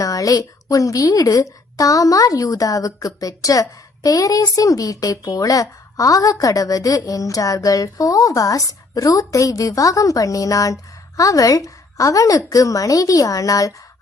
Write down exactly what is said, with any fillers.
நாளே உன் வீடு தாமார் யூதாவுக்கு பெற்ற பேரேசின் வீட்டை போல ஆக கடவது என்றார்கள். போவாஸ் ரூத்தை விவாகம் பண்ணினான். அவள் அவனுக்கு மனைவியானாள்.